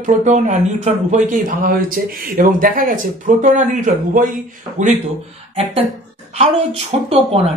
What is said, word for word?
proton আর neutron উভয়কেই ভাঙা হয়েছে এবং দেখা গেছে প্রোটন আর নিউট্রন উভয়ই গঠিত একটা আরো ছোট কণা